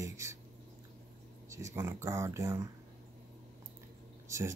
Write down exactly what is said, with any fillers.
She's gonna guard them. Since